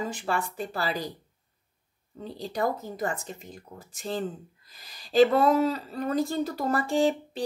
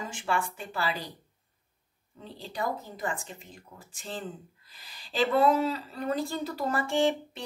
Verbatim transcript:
মানুষ বাঁচতে পারে, উনি এটাও কিন্তু আজকে ফিল করছেন। এবং উনি কিন্তু তোমাকে